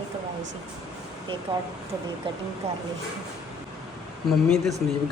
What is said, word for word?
ਕਮਾਈ ਸੀ ਤੇ ਕੱਟ ਦੇ ਕਟਿੰਗ ਕਰ ਲਈ ਮੰਮੀ ਤੇ ਸੰਦੀਪ